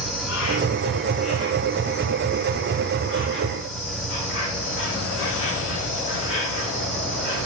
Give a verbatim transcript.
(no speech)